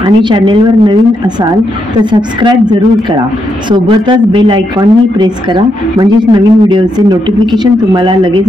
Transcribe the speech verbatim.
आणि चॅनेलवर नवीन असाल तर सबस्क्राइब जरूर करा, सोबतच बेल आयकॉनही प्रेस करा, म्हणजेच नवीन व्हिडिओचे नोटिफिकेशन तुम्हाला लगेच